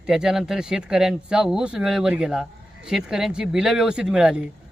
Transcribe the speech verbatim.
त्याच्यानंतर शेतकऱ्यांचा ऊस वेळेवर गेला, शेतकऱ्यांची बिलं व्यवस्थित मिळाली,